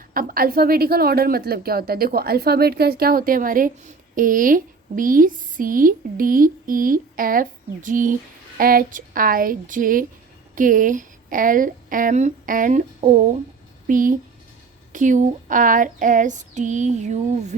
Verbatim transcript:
अब alphabetical order मतलब क्या होता है, देखो अल्फ़ाबेट का क्या होते हैं हमारे A B C D E F G H I जे के L M N O P Q R S T U